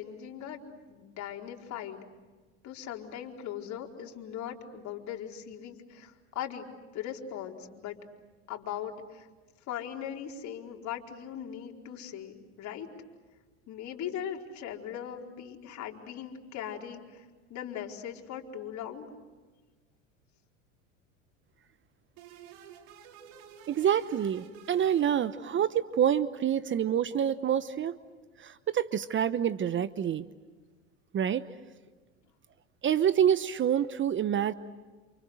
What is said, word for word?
changing a dignified to sometime closer is not about the receiving a re- response, but about finally saying what you need to say, right? Maybe the traveler be, had been carrying the message for too long. Exactly, and I love how the poem creates an emotional atmosphere without describing it directly, right? Everything is shown through imagination